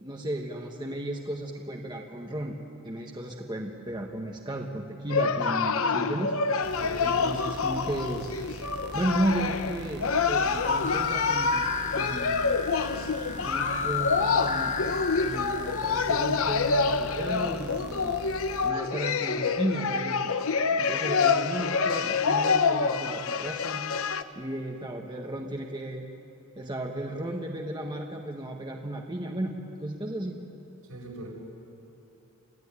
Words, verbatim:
No sé, digamos, deme diez cosas que pueden pegar con ron, deme diez cosas que pueden pegar con mezcal, con tequila, con ídolos. Bueno, no, yo y el sabor del ron tiene que... El sabor del ron, depende de la marca, pues no va a pegar con la piña. Bueno, cositas así.